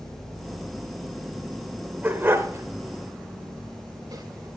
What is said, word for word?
(no speech)